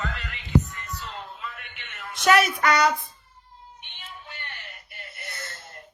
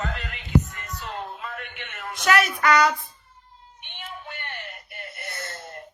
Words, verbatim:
Share it out.